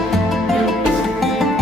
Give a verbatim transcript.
(no speech)